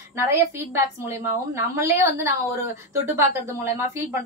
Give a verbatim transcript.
நிறைய ஃபீட்பேக்ஸ் மூலமாவும் நம்மளே வந்து நாங்க ஒரு தொட்டு பாக்குறது மூலமா ஃபீல் பண்றோம்